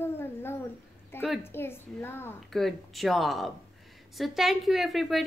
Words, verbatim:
alone. That Good. is law. Good job. So thank you, everybody.